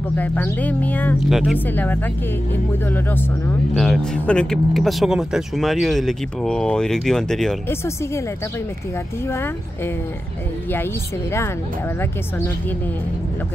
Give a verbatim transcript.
época de pandemia, claro. Entonces la verdad que es muy doloroso, ¿no? A ver. Bueno, ¿qué, ¿qué pasó? ¿Cómo está el sumario del equipo directivo anterior? Eso sigue en la etapa investigativa eh, eh, y ahí se verán. La verdad que eso no tiene lo que